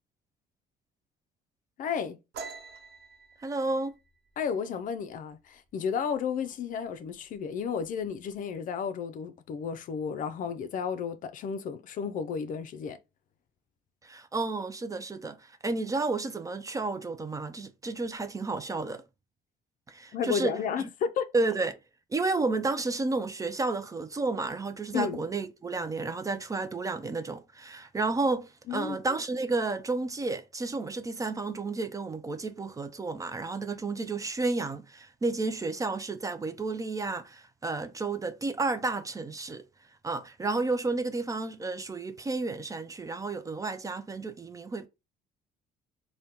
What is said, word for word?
哎，Hello，哎，我想问你啊，你觉得澳洲跟新西兰有什么区别？因为我记得你之前也是在澳洲读读过书，然后也在澳洲打生存生活过一段时间。哦，是的，是的，哎，你知道我是怎么去澳洲的吗？这是这就是还挺好笑的，快给就是我讲讲。对对对，因为我们当时是那种学校的合作嘛，然后就是在国嗯内读两年，然后再出来读两年那种。然后，呃，当嗯时那个中介，其实我们是第三方中介，跟我们国际部合作嘛，然后那个中介就宣扬那间学校是在维多利亚呃州的第二大城市。啊，然后又说那个地方呃属于偏远山区，然后有额外加分，就移民会